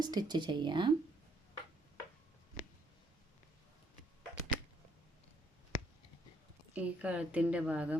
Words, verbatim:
Stitch ചെയ്യാം. ഈ കഴുത്തിൻ്റെ ഭാഗം